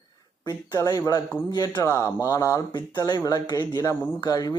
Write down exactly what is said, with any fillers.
பித்தளை விளக்கும் ஏற்றலாம். ஆனால் பித்தளை விளக்கை தினமும் கழுவி